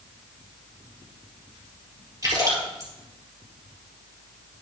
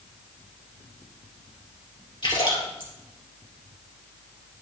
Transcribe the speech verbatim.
(no speech)